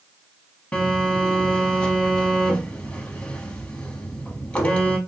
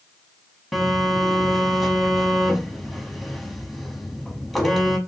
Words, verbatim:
(no speech)